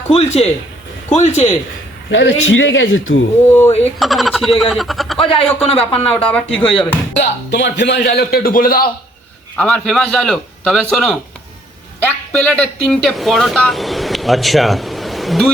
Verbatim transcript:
খুলছে খুলছে ছিঁড়ে গেছে তো ও একটুখানি ছিঁড়ে গেছে ও যাই হোক কোনো ব্যাপার না ওটা আবার ঠিক হয়ে যাবে তোমার ফেমাস ডায়লগটা একটু বলে দাও আমার ফেমাস ডায়লগ তবে শোনো এক প্লেটে তিনটে পরোটা আচ্ছা দুই